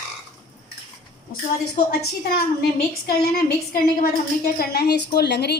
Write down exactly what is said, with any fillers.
उसके बाद इसको अच्छी तरह हमने मिक्स कर लेना है। मिक्स करने के बाद हमने क्या करना है, इसको लंगड़ी